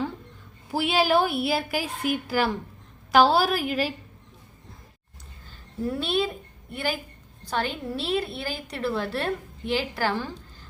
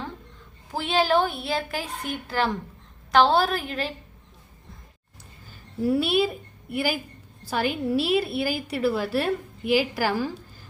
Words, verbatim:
புயலோ இயற்கை சீற்றம், தவறு இழை நீர் இறை சாரி நீர் இறைத்திடுவது ஏற்றம்,